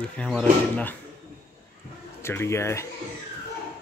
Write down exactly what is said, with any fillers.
हमारा जिन्ना चढ़ गया है।